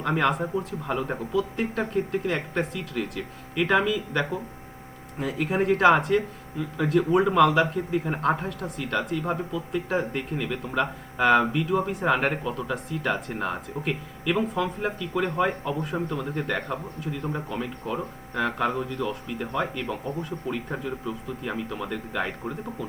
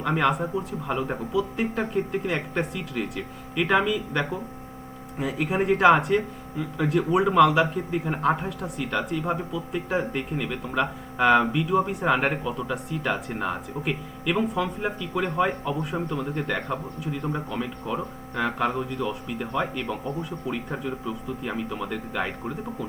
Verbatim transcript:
আমি আশা করছি ভালো। দেখো প্রত্যেকটার ক্ষেত্রে কিন্তু একটা সিট রয়েছে। এটা আমি দেখো এখানে যেটা আছে যে ওল্ড মালদার ক্ষেত্রে এখানে আঠাশটা সিট আছে। এইভাবে প্রত্যেকটা দেখে নেবে তোমরা বিডিও অফিসের আন্ডারে কতটা সিট আছে না আছে। ওকে, এবং ফর্ম ফিল আপ কী করে হয় অবশ্যই আমি তোমাদেরকে দেখাবো, যদি তোমরা কমেন্ট করো কারো যদি অসুবিধা হয়, এবং অবশ্যই পরীক্ষার জন্য প্রস্তুতি আমি তোমাদেরকে গাইড করে দেবো।